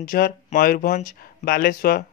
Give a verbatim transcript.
Keonjhar, Mayurbhanj, Balasore,